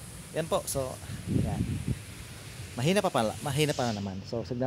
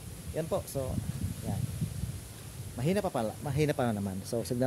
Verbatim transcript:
Yan po. So, yan. Mahina pa pala. Mahina pa naman. So,